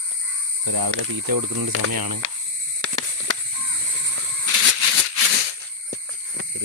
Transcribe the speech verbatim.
രാവിലെ തീറ്റ കൊടുക്കുന്ന സമയമാണ്.